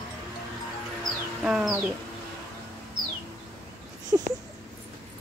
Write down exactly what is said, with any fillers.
ஆ அப்படியே